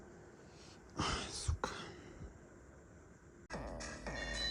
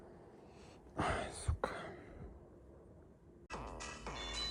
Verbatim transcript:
Ай, сука.